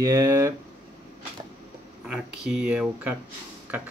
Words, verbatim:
E é... aqui é o cacau.